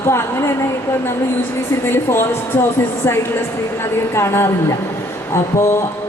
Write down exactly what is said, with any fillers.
അപ്പോൾ അങ്ങനെ തന്നെ ഇപ്പോൾ നമ്മൾ യൂഷ്വലി സിനിമയിൽ ഫോറസ്റ്റ് ഓഫീസേഴ്സ് ആയിട്ടുള്ള സ്ത്രീകൾ അധികം കാണാറില്ല. അപ്പോൾ